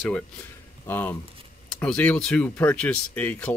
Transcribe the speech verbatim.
to it. Um, I was able to purchase a